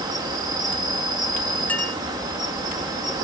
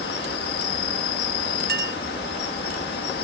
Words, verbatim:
(no speech)